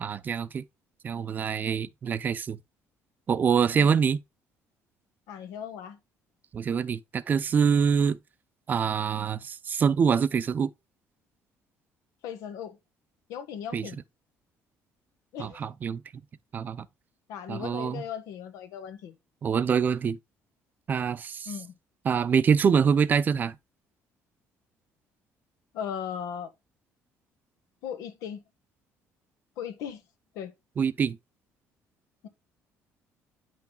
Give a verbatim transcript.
啊，这样 OK，这样我们来来开始。我我先问你，啊，你先问我啊。我先问你，那个是啊、生物还是非生物？非生物，用品用品。非生，好好用品，好好好。啊，你然问多一个后问题，你问多一个问题。我问多一个问题，啊是嗯，啊，每天出门会不会带着它？呃，不一定，不一定，对。不一定。